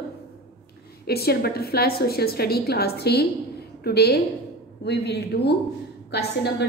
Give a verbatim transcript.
It's your butterfly social study class three. Today we will do question number